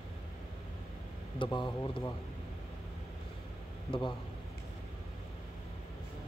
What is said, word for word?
दबा, और दबा दबा।